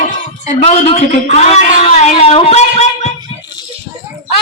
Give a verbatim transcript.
બહુ દુખે છે. એટલે ઉપર